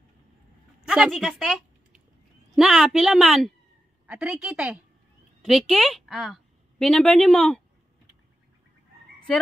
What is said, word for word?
Naka-Gcash te? Na, pila man? Ah, tricky te. Tricky? Ah. Pinumber ni mo?